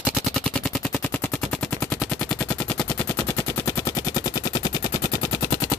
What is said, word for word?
(no speech)